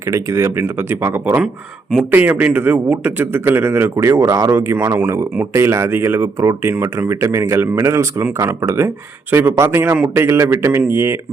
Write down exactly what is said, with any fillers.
கிடைக்குது அப்படின்றத பற்றி பார்க்க போகிறோம். முட்டை அப்படின்றது ஊட்டச்சத்துக்கள் இருந்திருக்கக்கூடிய ஒரு ஆரோக்கியமான உணவு. முட்டையில் அதிக அளவு புரோட்டீன் மற்றும் விட்டமின்கள், மினரல்ஸ்களும் காணப்படுது. ஸோ இப்போ பார்த்தீங்கன்னா முட்டைகளில் விட்டமின் ஏ,